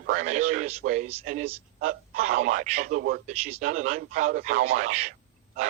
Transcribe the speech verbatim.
Prime Minister. various ways, and is uh, proud How much? of the work that she's done, and I'm proud of her How as much? Well. Uh,